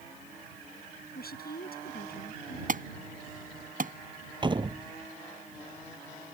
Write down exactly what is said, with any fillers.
where she came into the bedroom.